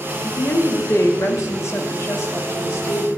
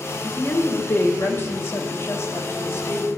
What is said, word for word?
At the end of the day, Remsen sent the chess up to the stage.